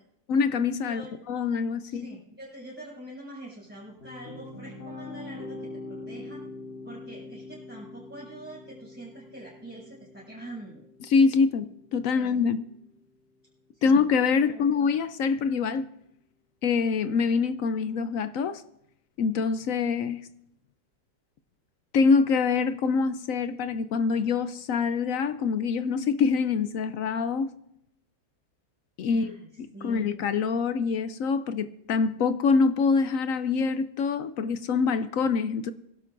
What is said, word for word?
Una camisa de Yo algodón, algo así. sí, yo te yo te recomiendo más eso, o sea, busca algo fresco, manga larga, que te proteja, porque es que tampoco ayuda que tú sientas que la piel se te está quemando, Sí, sí, to ¿sabes? totalmente. Tengo Sí, que ver pero cómo voy a hacer, porque igual, eh, me vine con mis dos gatos, entonces tengo que ver cómo hacer para que cuando yo salga, como que ellos no se queden encerrados y ay, y con el sí. calor y eso, porque tampoco no puedo dejar abierto, porque son balcones, entonces.